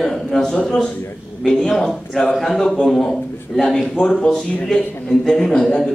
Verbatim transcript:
Nosotros veníamos trabajando como la mejor posible en términos de datos